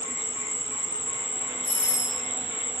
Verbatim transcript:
(no speech)